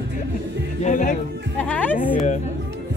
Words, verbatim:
Yeah, it has? It has? Yeah.